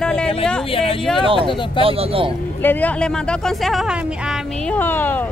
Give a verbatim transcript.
Le dio, le dio, no, no, no, no. Le dio, le mandó consejos a mi, a mi hijo.